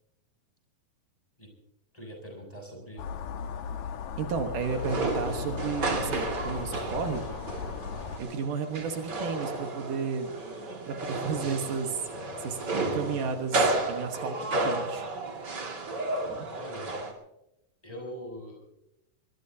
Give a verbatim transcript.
E tu ia perguntar sobre. Então, aí eu ia perguntar sobre você, como você corre. Eu queria uma recomendação de tênis para poder, para poder fazer essas, essas caminhadas em asfalto quente. Eu,